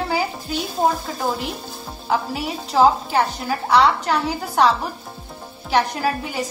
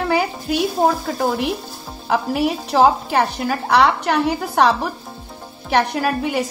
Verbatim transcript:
मैं three fourth कटोरी अपने चॉप्ड कैश्यू नट, आप चाहें तो साबुत कैश्यू नट भी ले